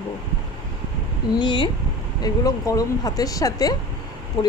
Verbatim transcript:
নিয়ে এগুলো গরম ভাতের সাথে